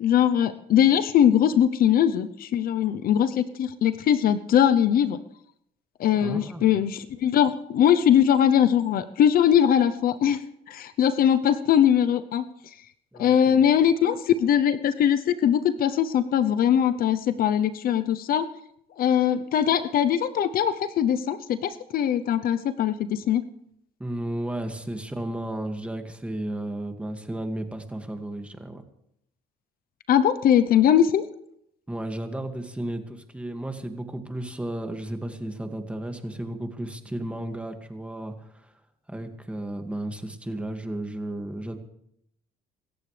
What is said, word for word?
Genre, heu, déjà, je suis une grosse bouquineuse, je suis genre une une grosse lectir lectrice, j'adore les livres. Heu, je Ah! peux je suis du genre moi, je suis du genre à lire genre, heu, plusieurs livres à la fois. Genre, c'est mon passe-temps numéro un. Heu, OK. mais honnêtement, si je devais parce que je sais que beaucoup de personnes sont pas vraiment intéressées par la lecture et tout ça. Heu, tu as da tu as déjà tenté, en fait, le dessin? Je sais pas si tu es tu es intéressée par le fait de dessiner? Mmh, ouais, c'est sûrement je dirais que c'est, heu, ben, c'est l'un de mes passe-temps favoris, je dirais, ouais. Ah bon, tu es tu aimes bien dessiner? Ouais, j'adore dessiner tout ce qui est moi, c'est beaucoup plus, heu, je sais pas si ça t'intéresse, mais c'est beaucoup plus style manga, tu vois? Avec, heu, ben, ce style-là, je je j'a